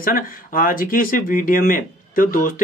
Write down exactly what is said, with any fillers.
आज की इस वीडियो में तो दोस्तों